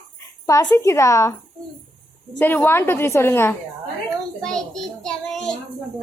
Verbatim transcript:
பசிக்குதா? சரி one two three சொல்லுங்க.